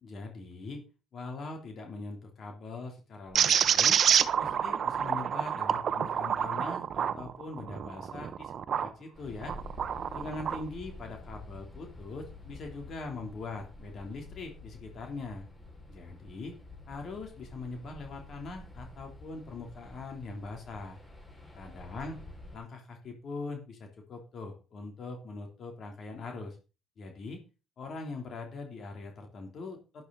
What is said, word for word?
Jadi, walau tidak menyentuh kabel secara langsung, listrik bisa menyebar lewat permukaan tanah ataupun benda basah di dekat situ ya. Tegangan tinggi pada kabel putus bisa juga membuat medan listrik di sekitarnya. Jadi, arus bisa menyebar lewat tanah ataupun permukaan yang basah. Kadang, langkah kaki pun bisa cukup tuh untuk menutup rangkaian arus. Jadi, orang yang berada di area tertentu